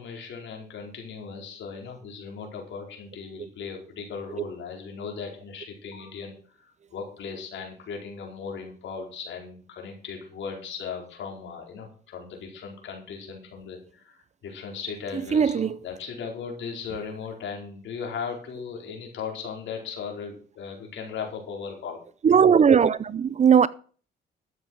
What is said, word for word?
Automation and continuous, uh, you know, this remote opportunity will play a critical role, as we know that in a shaping Indian workplace and creating a more empowered and connected worlds uh, from uh, you know from the different countries and from the different state as well. So Definitely. that's it about this uh, remote. And do you have to any thoughts on that, or uh, we can wrap up our call? No, no, no, no. No,